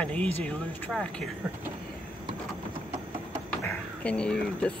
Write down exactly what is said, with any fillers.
Kind of easy to lose track here. Can you just